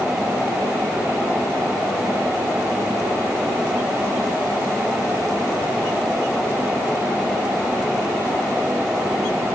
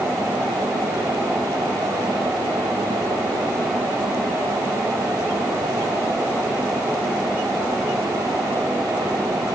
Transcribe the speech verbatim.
(no speech)